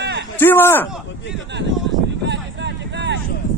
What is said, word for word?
Тима!